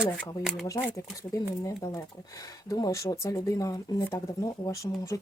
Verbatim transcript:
Далека ви її вважаєте якусь людиною недалекою. Думаю, що ця людина не так давно у вашому житті